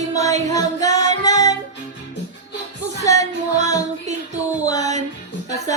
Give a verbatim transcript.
May hangganan, buksan mo ang pintuan.